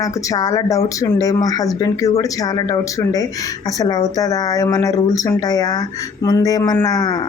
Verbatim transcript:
నాకు చాలా డౌట్స్ ఉండే, మా హస్బెండ్కి కూడా చాలా డౌట్స్ ఉండే, అసలు అవుతుందా, ఏమన్నా రూల్స్ ఉంటాయా, ముందేమన్నా